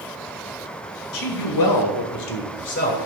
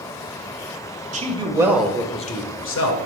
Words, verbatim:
She knew well what was due to herself.